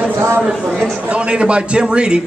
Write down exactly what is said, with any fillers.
Donated by Tim Reedy.